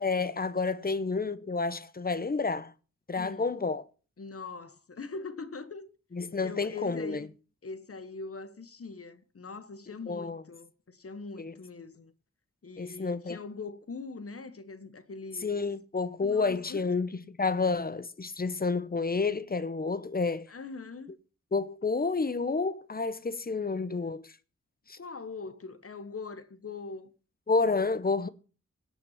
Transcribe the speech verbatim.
É, agora tem um que eu acho que tu vai lembrar. Hum, Dragon Ball. nossa. Esse não Eu, tem esse como, né? aí, esse aí eu assistia. Nossa, assistia Nossa, muito. Assistia muito esse, mesmo. esse E não tinha tem. o Goku, né? Tinha aqueles, aqueles... Sim, Goku, aí Nossa. tinha um que ficava estressando com ele, que era o outro. É, Aham. Goku e o. Ah, esqueci o nome do outro. Qual outro? É o Gor... Go... Goran, Gohan.